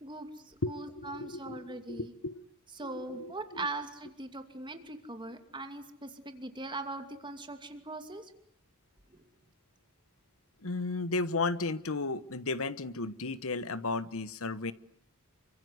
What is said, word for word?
Goose, goosebumps already. So, what else did the documentary cover? Any specific detail about the construction process? Mm, they want into they went into detail about the survey